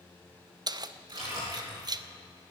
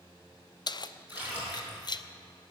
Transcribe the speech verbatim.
(no speech)